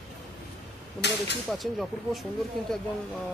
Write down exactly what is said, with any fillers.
আপনারা দেখতেই পাচ্ছেন যে অপূর্ব সুন্দর কিন্তু একজন